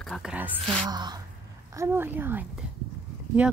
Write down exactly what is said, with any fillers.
Как краса! А ну гляньте, як